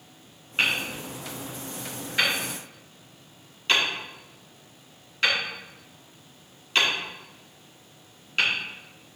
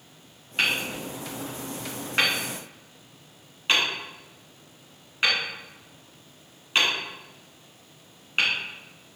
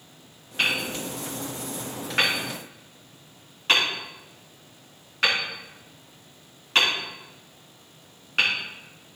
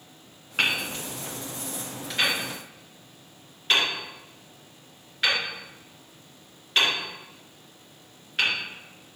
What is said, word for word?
(no speech)